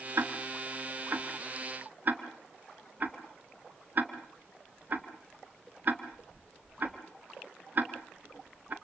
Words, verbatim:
(no speech)